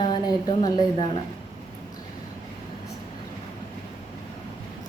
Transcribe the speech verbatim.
ഏറ്റവും നല്ല ഇതാണ്.